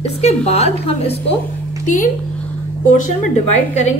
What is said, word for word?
इसके बाद हम इसको तीन पोर्शन में डिवाइड करेंगे।